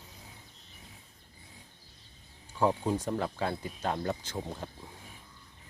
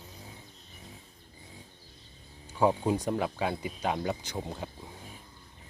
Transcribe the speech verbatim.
ขอบคุณสำหรับการติดตามรับชมครับ